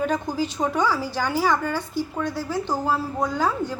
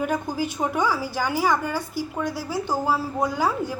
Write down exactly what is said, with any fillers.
ওটা খুবই ছোট, আমি জানি আপনারা স্কিপ করে দেখবেন, তবুও আমি বললাম যে